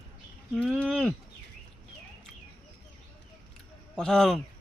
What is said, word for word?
হুম অসাধারণ।